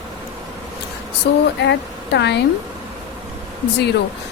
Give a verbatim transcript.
So at time zero,